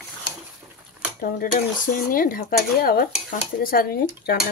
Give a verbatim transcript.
টমেটোটা মিশিয়ে নিয়ে ঢাকা দিয়ে আবার পাঁচ থেকে সাত মিনিট রান্না